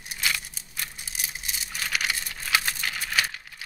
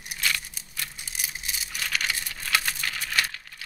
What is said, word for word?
(no speech)